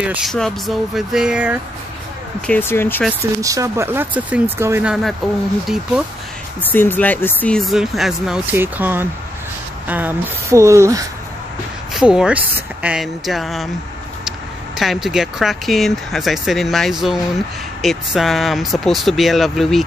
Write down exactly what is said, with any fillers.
There are shrubs over there in case you're interested in shrub, but lots of things going on at Home Depot. It seems like the season has now taken on um, full force, and um, time to get cracking. As I said, in my zone it's um, supposed to be a lovely week